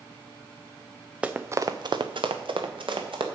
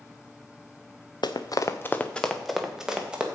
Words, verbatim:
(no speech)